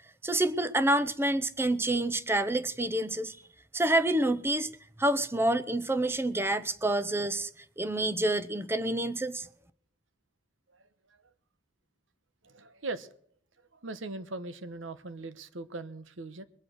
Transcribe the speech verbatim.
So, simple announcements can change travel experiences. So, have you noticed how small information gaps causes a major inconveniences? Yes, missing information often leads to confusion.